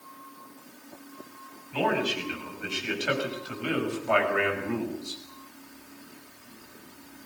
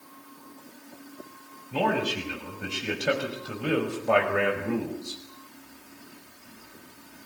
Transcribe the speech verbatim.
Nor did she know that she attempted to live by grand rules.